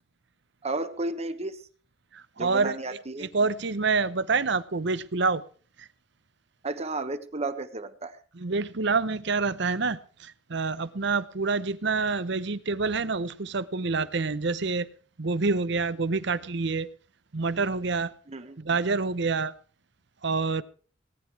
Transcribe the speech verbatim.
और कोई नई डिश जो और बनानी ए, आती है? एक और चीज मैं बताया ना आपको, वेज पुलाव। अच्छा हाँ, वेज पुलाव कैसे बनता है? वेज पुलाव में क्या रहता है ना, अ, अपना पूरा जितना वेजिटेबल है ना उसको सबको मिलाते हैं। जैसे गोभी हो गया, गोभी काट लिए, मटर हो गया, हम्म। गाजर हो गया, और